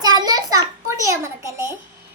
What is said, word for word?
Channel support ചെയ്യാൻ മറക്കല്ലേ.